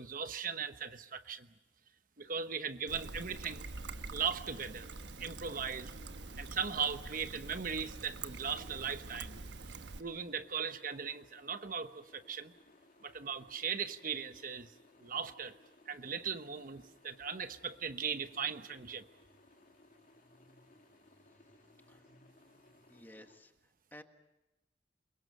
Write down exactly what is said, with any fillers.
exhaustion and satisfaction because we had given everything, laughed together, improvised, and somehow created memories that would last a lifetime, proving that college gatherings are not about perfection, but about shared experiences, laughter, and the little moments that unexpectedly define friendship. Yes.